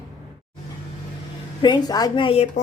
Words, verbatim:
friends आज मैं ये